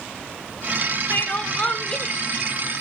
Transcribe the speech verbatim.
(no speech)